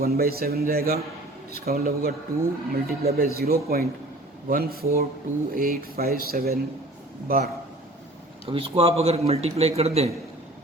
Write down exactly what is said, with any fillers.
One by seven जाएगा, जिसका मतलब होगा to multiply by zero point one four to eight five seven bar. अब इसको आप अगर मल्टीप्लाई कर दें